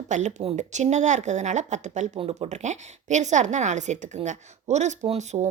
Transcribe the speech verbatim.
பல் பூண்டு, சின்னதாக இருக்கிறதுனால பத்து பல் பூண்டு போட்டிருக்கேன், பெருசாக இருந்தால் நாலு சேர்த்துக்குங்க. ஒரு ஸ்பூன் சோம்பு,